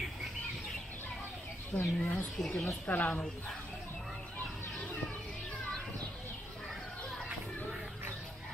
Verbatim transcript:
Terminamos porque no está la nota.